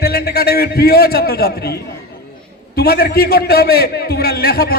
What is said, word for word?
Talent একাডেমির প্রিয় ছাত্রছাত্রী, তোমাদের কি করতে হবে? তোমরা লেখাপড়া